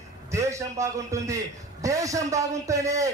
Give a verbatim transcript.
దేశం బాగుంటుంది. దేశం బాగుంటేనే